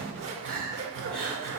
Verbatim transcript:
(no speech)